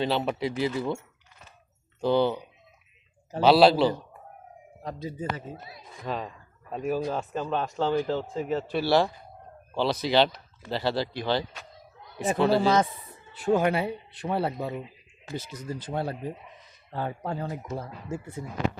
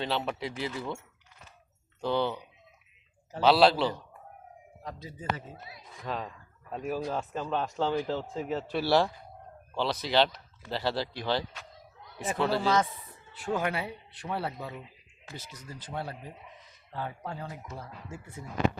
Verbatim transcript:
আমি নাম্বারটি দিয়ে দিব। তো ভালো লাগলো, আপডেট দিয়ে থাকি। হ্যাঁ, কালীগঙ্গা আজকে আমরা আসলাম, এটা হচ্ছে গিয়া চল্লা কলাশি ঘাট, দেখা যাক কি হয়। এখনো মাছ শুরু হয় নাই, সময় লাগবে, আরো বেশ কিছুদিন সময় লাগবে। আর পানি অনেক ঘোলা, দেখতেছেন।